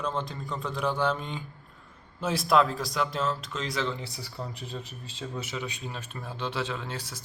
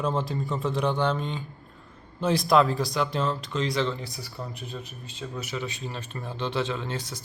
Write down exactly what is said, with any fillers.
paroma tymi konfederatami. No i stawik ostatnio, tylko Izego nie chce skończyć oczywiście, bo jeszcze roślinność tu miała dodać, ale nie chce